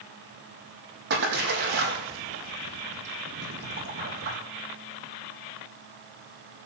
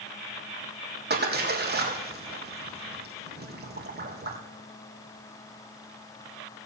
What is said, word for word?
(no speech)